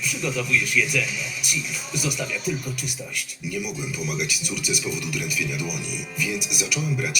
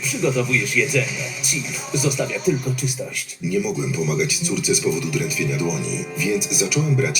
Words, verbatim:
Przygotowujesz jedzenie. Chief zostawia tylko czystość. Nie mogłem pomagać córce z powodu drętwienia dłoni, więc zacząłem brać